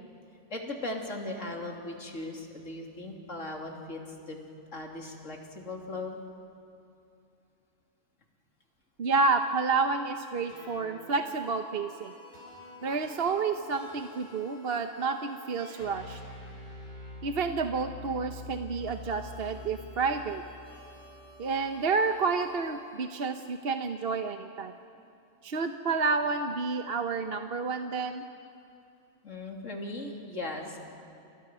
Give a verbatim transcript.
It depends on the island we choose. Do you think Palawan fits the, uh, this flexible flow? Yeah, Palawan is great for flexible pacing. There is always something to do, but nothing feels rushed. Even the boat tours can be adjusted if private. And there are quieter beaches you can enjoy anytime. Should Palawan be our number one then? Mm, for me, yes.